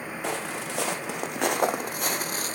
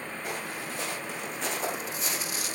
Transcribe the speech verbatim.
(no speech)